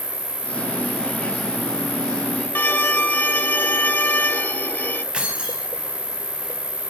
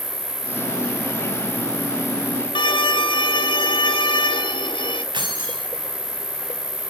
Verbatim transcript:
(no speech)